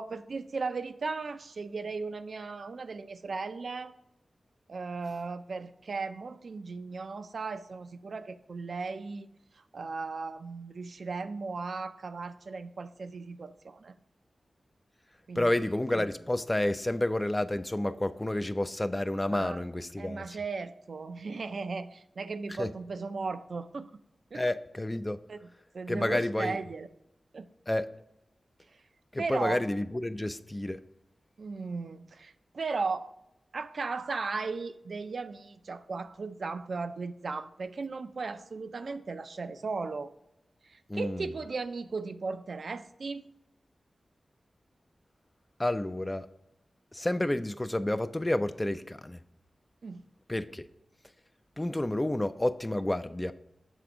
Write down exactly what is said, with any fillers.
per dirti la verità, sceglierei una, mia, una delle mie sorelle, eh, perché è molto ingegnosa e sono sicura che con lei eh, riusciremmo a cavarcela in qualsiasi situazione. Però vedi, Quindi, comunque la risposta è sempre correlata, insomma, a qualcuno che ci possa dare una mano in ah, questi eh, ma casi. certo, non è che mi porto un peso morto. Eh, capito? Se se Che devo magari poi... scegliere. Eh, che poi magari Però, devi pure gestire. mm, però a casa hai degli amici a quattro zampe o a due zampe che non puoi assolutamente lasciare solo. Che tipo Mm. di amico ti porteresti? Allora, sempre per il discorso che abbiamo fatto prima, porterei il cane. Mm. Perché? Punto numero uno, ottima guardia.